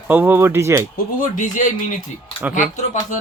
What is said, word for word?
Oppo Oppo D J I Oppo Oppo D J I Mini three মাত্র পাঁচ হাজার